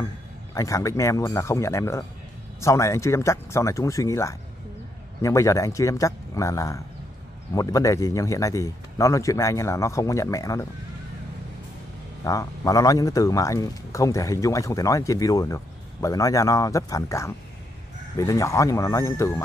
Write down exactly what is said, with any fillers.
Anh khẳng định với em luôn là không nhận em nữa. Sau này anh chưa dám chắc, sau này chúng suy nghĩ lại. Nhưng bây giờ thì anh chưa dám chắc là là một vấn đề gì, nhưng hiện nay thì nó nói chuyện với anh là nó không có nhận mẹ nó nữa. Đó, mà nó nói những cái từ mà anh không thể hình dung, anh không thể nói trên video được. Bởi vì nói ra nó rất phản cảm. Vì nó nhỏ nhưng mà nó nói những từ mà